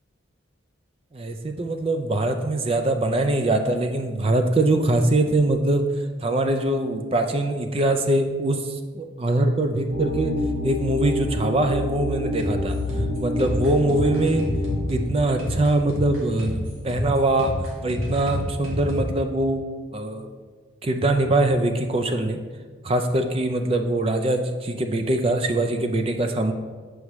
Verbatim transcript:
ऐसे तो मतलब भारत में ज्यादा बनाया नहीं जाता, लेकिन भारत का जो खासियत है मतलब हमारे जो प्राचीन इतिहास है उस आधार पर देख करके एक मूवी जो छावा है वो मैंने देखा था। मतलब वो मूवी में इतना अच्छा मतलब अ, पहनावा और इतना सुंदर मतलब वो अ, किरदार निभाया है विकी कौशल ने। खास करके मतलब वो राजा जी के बेटे का, शिवाजी के बेटे का